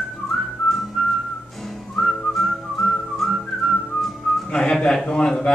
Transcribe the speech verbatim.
And I had that going in the back.